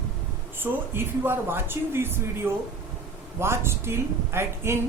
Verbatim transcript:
So if you are watching this video, watch till at end